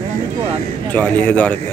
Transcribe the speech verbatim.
चालीस हज़ार रुपया